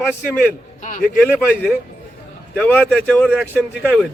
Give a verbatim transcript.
पाचशे मेल हे केले पाहिजे, तेव्हा त्याच्यावर ऍक्शन जी काय होईल